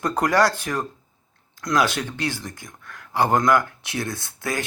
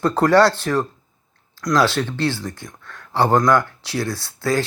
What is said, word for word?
спекуляцію наших бізнесів, а вона через те,